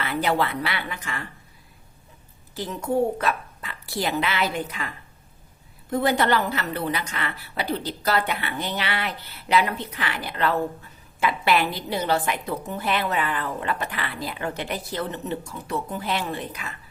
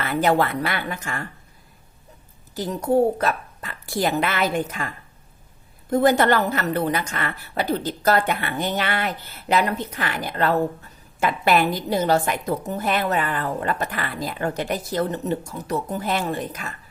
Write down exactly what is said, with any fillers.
อ่านอย่าหวานมากนะคะกินคู่กับผักเคียงได้เลยค่ะเพื่อนๆทดลองทำดูนะคะวัตถุดิบก็จะหาง่ายๆแล้วน้ำพริกข่าเนี่ยเราดัดแปลงนิดนึงเราใส่ตัวกุ้งแห้งเวลาเรารับประทานเนี่ยเราจะได้เคี้ยวหนึบๆของตัวกุ้งแห้งเลยค่ะ